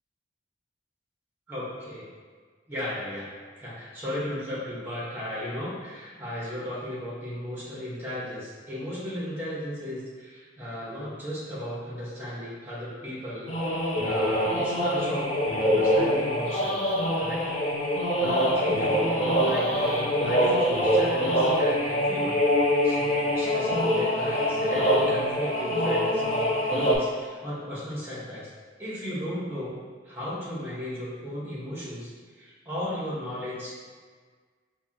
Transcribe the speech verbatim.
Okay. Yeah, yeah, yeah. Yeah. Sorry to interrupt you, but uh, you know, uh, as you were talking about emotional intelligence, emotional intelligence is uh, not just about understanding other people. Uh, it's also about understanding yourself, right? Uh, think about like uh, life throws challenges at everyone. Small stressful deadlines, headache, conflicting friends, colleagues, or personal setbacks. If you don't know how to manage your own emotions, or your knowledge